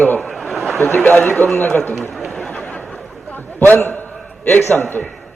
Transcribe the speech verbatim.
त्याची काळजी करू नका तुम्ही. पण एक सांगतो,